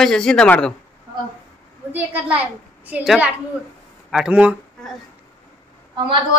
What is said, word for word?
चिंता मार दो मुझे कर लाए आठवां आठवां हमारा